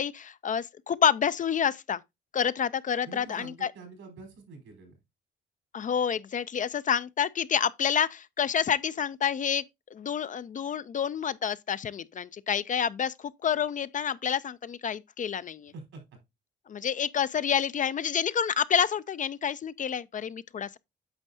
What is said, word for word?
अ, खूप अभ्यासूही असता. करत राहता, करत नाही, राहता मला आणि असं काय वाटतं आम्ही तर अभ्यासच नाही केलेला आहे. हो, एक्झॅक्टली असं सांगता, की ते आपल्याला कशासाठी सांगता हे दूळ दूळ दोन मतं असतात अशा मित्रांची. काही-काही अभ्यास खूप करून येतात आणि आपल्याला सांगतात, "मी काहीच केला नाहीये." म्हणजे एक असं रिॲलिटी आहे म्हणजे जेणेकरून आपल्याला असं वाटतं, की याने काहीच नाही केलंय, बरे मी थोडासा